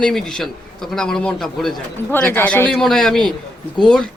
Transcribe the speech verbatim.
Imitation, তখন আমার মনটা ভরে যায়। আসলেই মনে হয় আমি গোল্ড